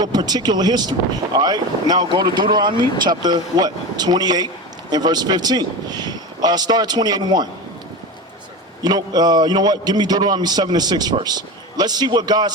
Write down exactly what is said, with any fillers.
a particular history. All right, now go to Deuteronomy chapter what? twenty-eight and verse fifteen. Uh, start at twenty-eight and one. You know, uh, you know what? Give me Deuteronomy seven and six first. Let's see what God